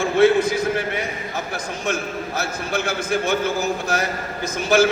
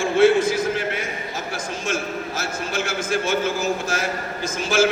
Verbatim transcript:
और वही उसी समय में आपका संबल, आज संबल का विषय बहुत लोगों को पता है कि संबल